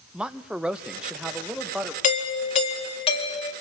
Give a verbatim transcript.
Mutton for roasting should have a little butter.